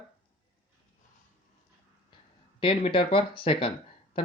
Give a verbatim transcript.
Ten metre per second. तर